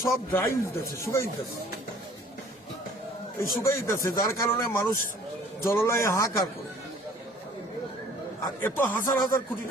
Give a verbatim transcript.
সব ড্রাই উঠতেছে, শুকাই দিতেছে। এই শুকাই দিতেছে যার কারণে মানুষ জললায় হাহাকার করে। আর এত হাজার হাজার কোটি